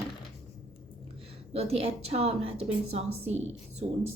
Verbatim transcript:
ตัวที่แอดชอบนะจะเป็นสองสี่ศูนย์